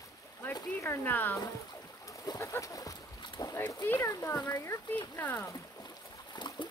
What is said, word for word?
My feet are numb. My feet are numb. Are your feet numb?